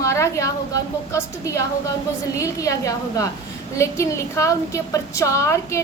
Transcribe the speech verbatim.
मारा गया होगा, उनको कष्ट दिया होगा, उनको जलील किया गया होगा, लेकिन लिखा उनके प्रचार के